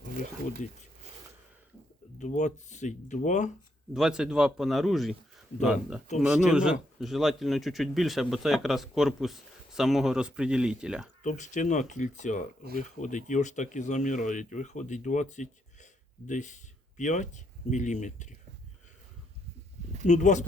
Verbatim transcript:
виходить двадцять два. двадцять два по наружі. Да, да. Ну, желательно чуть-чуть більше, бо це якраз корпус самого розподілителя. Товщина кільця виходить, його ж так і замірають, виходить двадцять п'ять міліметрів. Ну, два